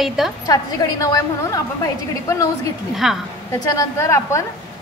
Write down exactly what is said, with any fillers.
इथं छातीची घडी नऊ आहे म्हणून आपण बाईची घडी पण नऊच घेतली. हां, त्याच्यानंतर आपण